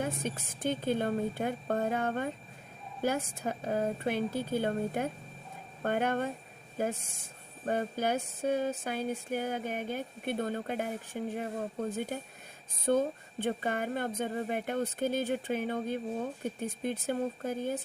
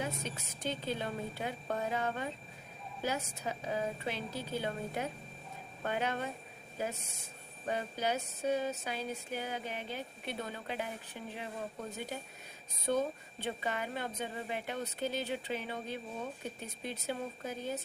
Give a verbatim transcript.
plus sixty kilometer per hour plus uh, twenty kilometer per hour plus plus sign इसलिए लगाया गया क्योंकि दोनों का डायरेक्शन जो है वो अपोजिट है. सो so, जो कार में ऑब्जर्वर बैठा है उसके लिए जो ट्रेन होगी वो कितनी स्पीड से मूव कर रही है,